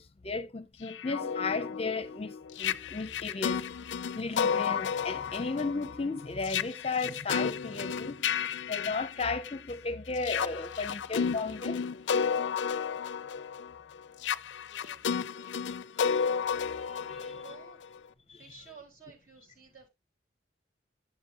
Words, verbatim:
Their cuteness hides their mischief, mischievous little brains, and anyone who thinks rabbits are shy clearly does not try to protect their uh, furniture from the So fish also, if you see the